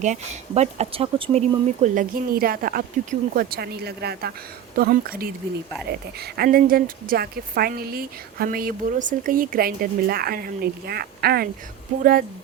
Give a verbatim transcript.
गया, बट अच्छा कुछ मेरी मम्मी को लग ही नहीं रहा था। अब क्योंकि उनको अच्छा नहीं लग रहा था तो हम ख़रीद भी नहीं पा रहे थे। एंड देन जन जाके फाइनली हमें ये बोरोसिल का ये ग्राइंडर मिला एंड हमने लिया एंड पूरा